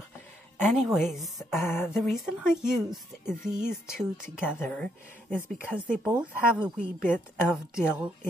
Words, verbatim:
Anyways, uh, the reason I used these two together is because they both have a wee bit of dill in